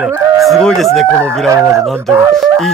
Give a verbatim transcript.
すごいですね、このビラワード、なんとか。いい